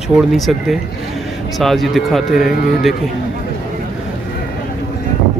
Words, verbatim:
छोड़ नहीं सकते, साथ ही दिखाते रहेंगे। देखें